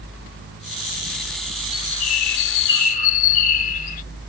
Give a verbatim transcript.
(no speech)